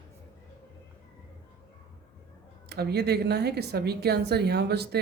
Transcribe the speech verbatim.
अब ये देखना है कि सभी के आंसर यहाँ बचते